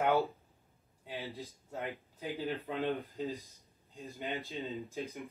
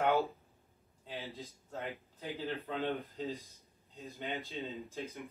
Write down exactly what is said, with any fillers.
out and just like take it in front of his his mansion and takes some